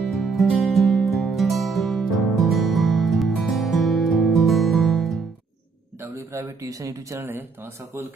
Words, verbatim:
डावली private tuition YouTube channel है तमाम सबको